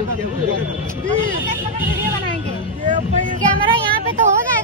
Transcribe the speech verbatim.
Video बनाएंगे, camera यहाँ पे तो हो जाएगा।